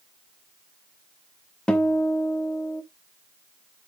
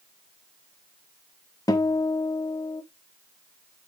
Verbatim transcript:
(no speech)